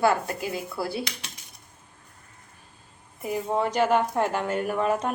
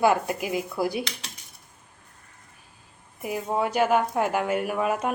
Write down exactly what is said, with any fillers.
ਵਰਤ ਕੇ ਵੇਖੋ ਜੀ ਤੇ ਬਹੁਤ ਜ਼ਿਆਦਾ ਫਾਇਦਾ ਮਿਲਣ ਵਾਲਾ।